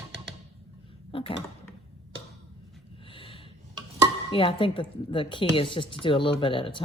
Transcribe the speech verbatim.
Okay. Yeah, I think the, the key is just to do a little bit at a time.